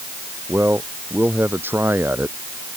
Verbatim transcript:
Well, we'll have a try at it.